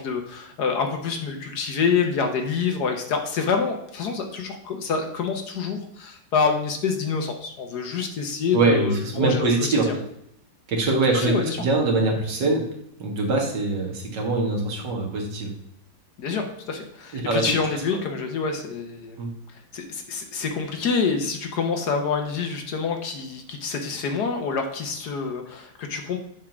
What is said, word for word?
de euh, un peu plus me cultiver, lire des livres, et cetera. C'est vraiment, de toute façon, ça, toujours, ça commence toujours par une espèce d'innocence. On veut juste essayer ouais, de... Ouais, même positive. Hein. Quelque chose, ouais, chose quotidien, de manière plus saine. Donc de base, c'est, c'est clairement une intention euh, positive. Bien sûr, tout à fait. Et, et puis de fil en aiguille, comme je dis, ouais, c'est... Mmh. C'est, c'est, c'est compliqué, et si tu commences à avoir une vie justement qui, qui te satisfait moins, ou alors qui se, que tu comptes